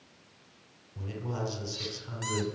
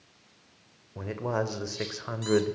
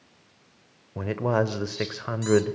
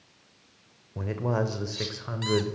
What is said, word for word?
When it was the six hundred